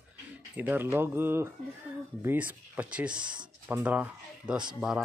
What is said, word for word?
इधर लोग बीस पच्चीस पंद्रह दस बारह